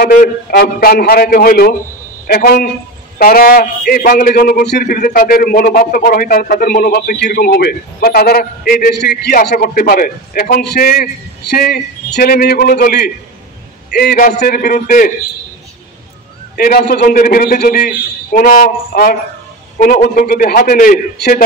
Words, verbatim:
প্রাণ হারাতে হইল। এখন তারা এই বাঙালি জনগোষ্ঠীর বিরুদ্ধে তাদের মনোভাবটা বড় হয়, তাদের মনোভাবটা কিরকম হবে বা তারা এই দেশ থেকে কি আশা করতে পারে। এখন সেই সেই ছেলে মেয়েগুলো যদি এই রাষ্ট্রের বিরুদ্ধে এই রাষ্ট্রযন্ত্রের বিরুদ্ধে যদি কোনো কোনো উদ্যোগ যদি হাতে নেয় সে